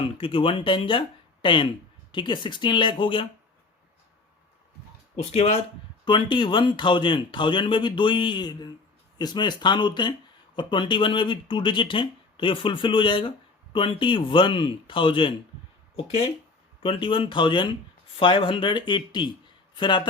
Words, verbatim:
क्योंकि one ten जा ten, ठीक है, सिक्सटीन लाख हो गया। उसके बाद ट्वेंटी वन थाउजेंड, थाउजेंड में भी दो ही इसमें स्थान होते हैं और ट्वेंटी वन में भी टू डिजिट हैं, तो ये फुलफिल हो जाएगा। Twenty one thousand, okay, twenty one thousand five hundred eighty. फिर आता